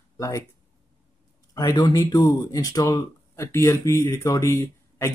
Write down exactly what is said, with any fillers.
Like I don't need to install a T L P recovery